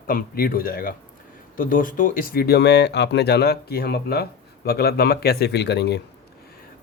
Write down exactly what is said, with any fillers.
Complete हो जाएगा। तो दोस्तों इस वीडियो में आपने जाना कि हम अपना वकालतनामा कैसे फिल करेंगे।